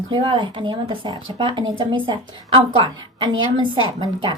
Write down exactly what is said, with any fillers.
เขาเรียกว่าอะไรอันนี้มันจะแสบใช่ปะอันนี้จะไม่แสบเอาก่อนอันนี้มันแสบมันกัด